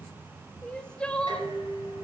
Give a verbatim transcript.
You stole